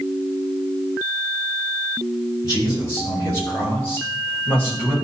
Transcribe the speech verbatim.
Jesus on his cross must dwell